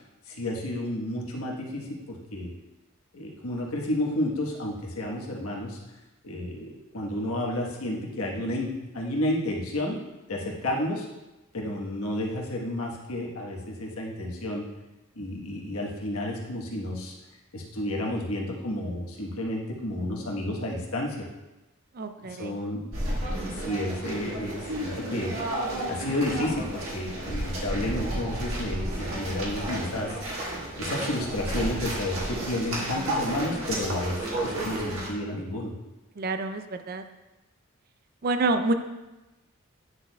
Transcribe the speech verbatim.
Sí ha sido mucho más difícil porque eh, como no crecimos juntos, aunque seamos hermanos, eh, cuando uno habla siente que hay una, hay una intención de acercarnos, pero no deja ser más que a veces esa intención y, y, y al final es como si nos estuviéramos viendo como simplemente como unos amigos a distancia. Ok. Son, sí, es, es, siento que ha sido difícil porque lamentablemente entonces me genera esas, esas frustraciones de saber que tienen tantos hermanos, pero a veces no se tuviera ninguno. Claro, es verdad. Bueno, muy